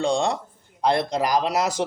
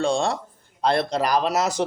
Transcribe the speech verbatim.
ఆ యొక్క రావణాసు